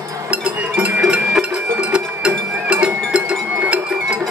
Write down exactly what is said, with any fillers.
(no speech)